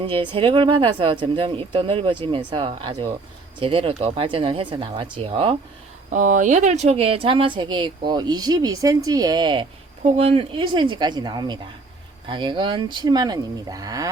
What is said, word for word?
이제 세력을 받아서 점점 입도 넓어지면서 아주 제대로 또 발전을 해서 나왔지요. 어, 여덟 촉에 자마 세 개 있고 이십이 센티미터에 폭은 일 센티미터까지 나옵니다. 가격은 칠만 원입니다.